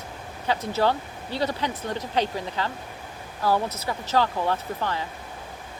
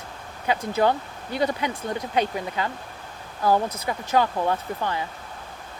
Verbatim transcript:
Captain John, have you got a pencil and a bit of paper in the camp? I'll want a scrap of charcoal out of your fire.